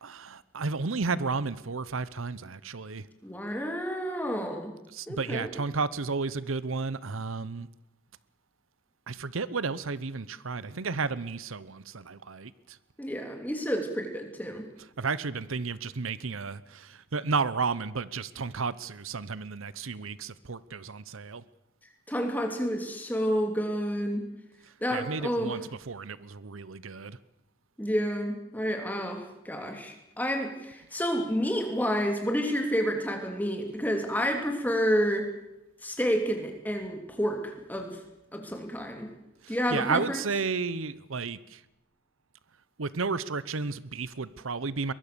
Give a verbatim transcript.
I've only had ramen four or five times, actually. Wow. But okay. yeah, tonkatsu is always a good one. Um, I forget what else I've even tried. I think I had a miso once that I liked. Yeah, miso is pretty good, too. I've actually been thinking of just making a, not a ramen, but just tonkatsu sometime in the next few weeks if pork goes on sale. Tonkatsu is so good. That, I've made it oh, once before, and it was really good. Yeah, I, oh, gosh. I'm, so meat-wise, what is your favorite type of meat? Because I prefer steak and, and pork of, of some kind. Do you have yeah, a preference? I would say, like, with no restrictions, beef would probably be my